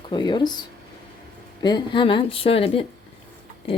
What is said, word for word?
koyuyoruz. Ve hemen şöyle bir